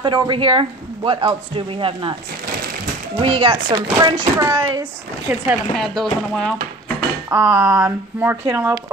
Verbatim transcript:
But over here, what else do we have nuts? We got some French fries. Kids haven't had those in a while. Um, more cantaloupe.